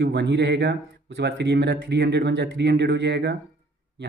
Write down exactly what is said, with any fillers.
One ही रहेगा। उसके बाद फिर ये मेरा थ्री हंड्रेड बन जाए थ्री हंड्रेड हो जाएगा,